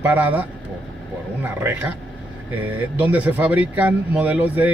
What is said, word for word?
parada por, por una reja, eh, donde se fabrican modelos de